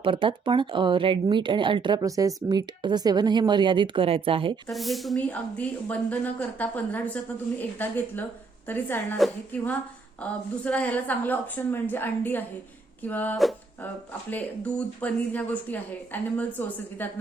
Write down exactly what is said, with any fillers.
वापरतात, पण red meat आणि अल्ट्रा प्रोसेस मीटचं सेवन हे मर्यादित करायचं आहे. तर हे तुम्ही अगदी बंद न करता पंधरा दिवसात तुम्ही एकदा घेतलं तरी चालणार आहे. किंवा दुसरा ह्याला चांगला ऑप्शन म्हणजे अंडी आहे किंवा आपले दूध, पनीर ह्या गोष्टी आहे, अॅनिमल सोर्सेस,